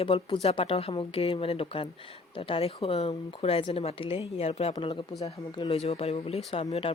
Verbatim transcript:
কেৱল পূজা পাতৰ সামগ্ৰীৰ মানে দোকান। তো তাৰে খুৰা এজনে মাতিলে ইয়াৰ পৰা আপোনালোকে পূজাৰ সামগ্ৰী লৈ যাব পাৰিব বুলি। চ' আমিও তাৰ